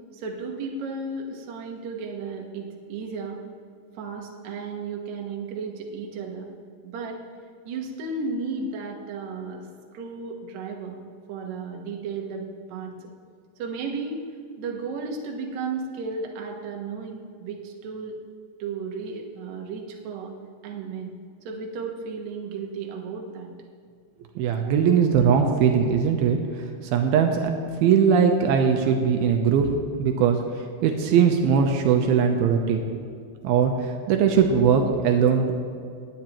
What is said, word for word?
So two people sewing together, it's easier, fast, and you can encourage each other. But you still need that uh, screwdriver for uh, detailed parts. So maybe the goal is to become skilled at uh, knowing which tool to re- uh, reach for and when. So without feeling guilty about that. Yeah, guilting is the wrong feeling, isn't it? Sometimes I feel like I should be in a group because it seems more social and productive, or that I should work alone